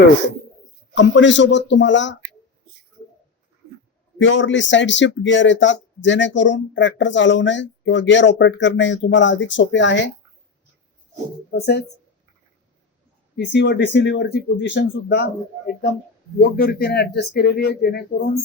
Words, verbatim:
Company सोबत तुम्हाला purely side shift gear येतात, जेणेकरून ट्रॅक्टर चालवणे किंवा गिअर ऑपरेट करणे तुम्हाला अधिक सोपे आहे. तसेच पीसी व डीसी लिव्हरची पोझिशन सुद्धा एकदम योग्य रीतीने ऍडजस्ट केलेली आहे, जेणेकरून